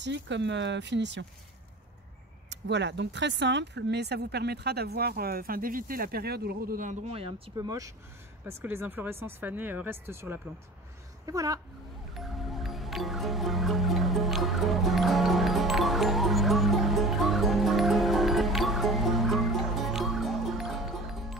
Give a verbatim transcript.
ici comme euh, finition. Voilà, donc très simple, mais ça vous permettra d'avoir, euh, enfin d'éviter la période où le rhododendron est un petit peu moche parce que les inflorescences fanées euh, restent sur la plante. Et voilà.